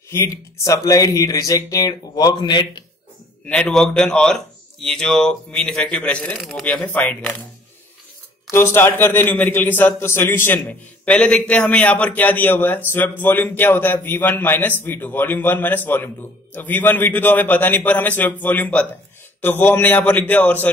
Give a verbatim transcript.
heat supplied, heat rejected, work net, net work done और ये जो मीन इफेक्टिव प्रेशर है वो भी हमें फाइंड करना है। तो स्टार्ट करते हैं न्यूमेरिकल के साथ। तो सोल्यूशन में पहले देखते हैं हमें यहाँ पर क्या दिया हुआ है। स्वेप्ट वॉल्यूम क्या होता है, we one minus we to, volume one minus volume two. तो वी वन वी टू तो हमें पता नहीं, पर हमें स्वेप्ट वॉल्यूम पता है, तो वो हमने यहाँ पर लिख दिया। और